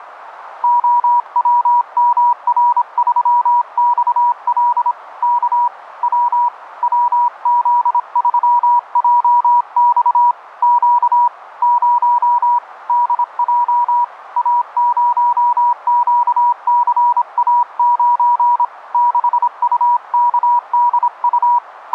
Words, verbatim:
(no speech)